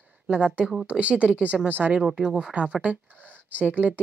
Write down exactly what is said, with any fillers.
लगाते हो। तो इसी तरीके से मैं सारी रोटियों को फटाफट सेक लेती